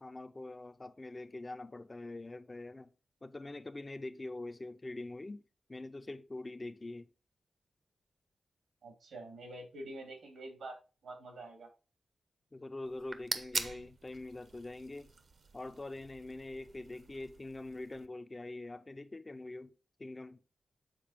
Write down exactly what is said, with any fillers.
हमारे को साथ में लेके जाना पड़ता है, ऐसा है ना। मतलब मैंने कभी नहीं देखी हो वैसे थ्री डी मूवी, मैंने तो सिर्फ टू डी देखी है। अच्छा नहीं भाई, थ्री डी में देखेंगे इस बार, बहुत मजा आएगा। जरूर जरूर देखेंगे भाई, टाइम मिला तो जाएंगे। और तो और ये नहीं, मैंने एक देखी है सिंघम रिटर्न बोल के आई है, आपने देखी है क्या मूवी सिंघम?